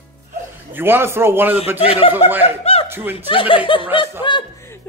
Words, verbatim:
You want to throw one of the potatoes away to intimidate the rest of them.